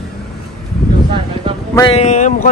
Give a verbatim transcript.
May mukha